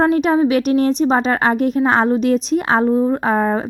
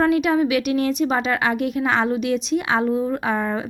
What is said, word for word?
পানিটা আমি বেটে নিয়েছি। বাটার আগে এখানে আলু দিয়েছি। আলুর আর